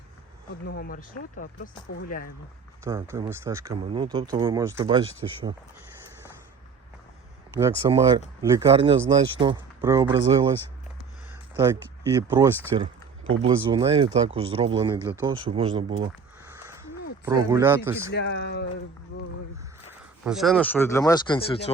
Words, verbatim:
одного маршруту, а просто погуляємо. Так, тими стежками. Ну, тобто ви можете бачити, що як сама лікарня значно преобразилась, так і простір поблизу неї також зроблений для того, щоб можна було ну, прогулятись. Для... Звичайно, що і для мешканців цього